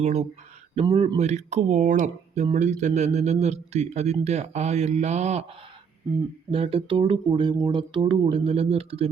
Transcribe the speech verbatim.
ങ്ങളും നമ്മൾ മരിക്കുവോളം നമ്മളിൽ തന്നെ നിലനിർത്തി അതിൻ്റെ ആ എല്ലാ നേട്ടത്തോടു കൂടിയും ഗുണത്തോടു കൂടി നിലനിർത്തി